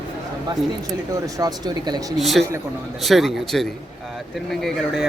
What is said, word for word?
பஸ்லின்னு சொல்லிட்டு ஒரு short story collection இங்கிலீஷில் கொண்டு வந்தேன். சரிங்க, சரி. திருநங்கைகளுடைய